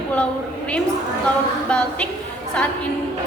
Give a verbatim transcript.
Pulau Rim, Laut Baltik saat ini